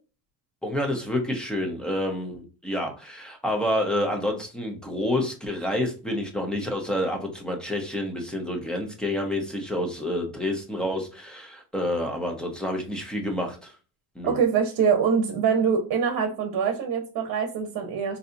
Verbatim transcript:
Ungarn ist wirklich schön, ähm, ja. Aber äh, ansonsten groß gereist bin ich noch nicht, außer ab und zu mal Tschechien, ein bisschen so grenzgängermäßig aus äh, Dresden raus. Äh, aber ansonsten habe ich nicht viel gemacht. Hm. Okay, verstehe. Und wenn du innerhalb von Deutschland jetzt bereist, sind es dann eher